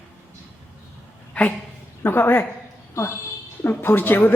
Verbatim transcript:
Hey, nó gọi ơi, nó phổi chiếu